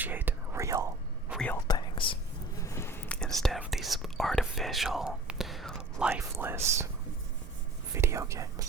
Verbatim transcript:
appreciate real, real things instead of these artificial, lifeless video games.